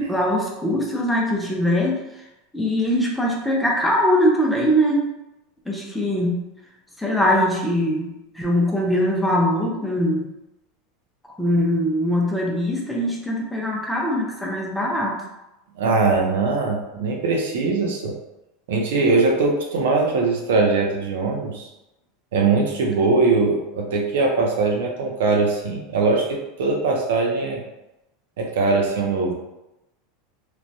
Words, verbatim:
lá os cursos, né, que tiver, e a gente pode pegar carona também, né? Acho que, sei lá, a gente vê um, combina um valor com, com um motorista, a gente tenta pegar uma carona, que sai mais barato. Ah, não, nem precisa, só. A gente, eu já estou acostumado a fazer esse trajeto de ônibus. É muito de boa e eu, até que a passagem não é tão cara assim. É lógico que toda passagem é, é cara assim, ao meu